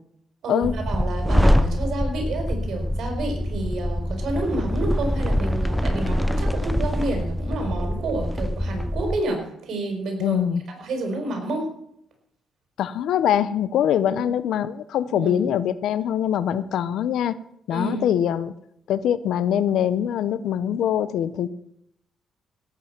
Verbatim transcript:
Ờ, Ơ, bà bảo là bà bảo là cho gia vị á, thì kiểu gia vị thì ờ, có cho nước mắm được không hay là mình ờ, tại vì nó cũng chắc cũng rong biển cũng là món của kiểu Hàn Quốc ấy nhở, thì bình thường người ừ, ta có hay dùng nước mắm không? có đó bà, Hàn Quốc thì vẫn ăn nước mắm, không phổ biến như ở Việt Nam thôi nhưng mà vẫn có nha. Ừ. Đó thì um, cái việc mà nêm nếm uh, nước mắm vô thì, thì